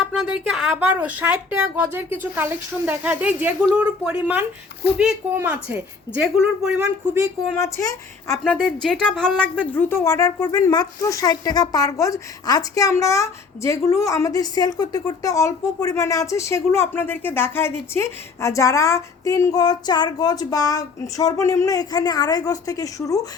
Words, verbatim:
আপনাদেরকে আবারও ষাট টাকা গজের কিছু কালেকশন দেখা দেয় যেগুলোর পরিমাণ খুবই কম আছে যেগুলোর পরিমাণ খুবই কম আছে আপনাদের যেটা ভাল লাগবে দ্রুত অর্ডার করবেন মাত্র ষাট টাকা পার গজ। আজকে আমরা যেগুলো আমাদের সেল করতে করতে অল্প পরিমাণে আছে সেগুলো আপনাদেরকে দেখায় দিচ্ছি। যারা তিন গজ চার গজ বা সর্বনিম্ন এখানে আড়াই গজ থেকে শুরু